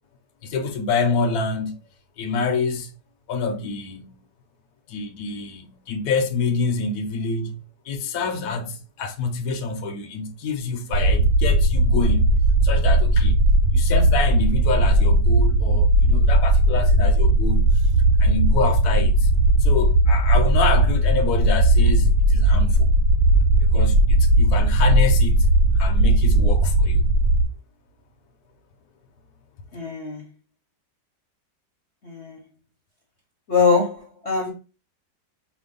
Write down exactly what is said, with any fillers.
He's able to buy more land. He marries one of the the the the best maidens in the village. It serves as as motivation for you. It gives you fire. It gets you going, such that okay, you set that individual as your goal, or you know that particular thing as your goal, and you go after it. So I, I will not agree with anybody that says it is harmful, because it you can harness it and make it work for you. Mm, mm. Well, um,